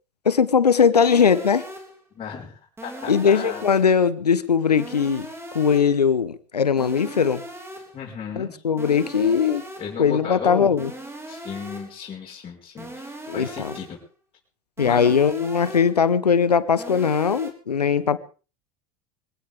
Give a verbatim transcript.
Eu sempre fui uma pessoa inteligente, né? E desde quando eu descobri que coelho era mamífero, eu Uhum. descobri que Ele não coelho não botava botava ovo. ovo. Sim, sim, sim, sim. E Faz tal. sentido. E aí Massa. eu não acreditava em coelhinho da Páscoa, não, nem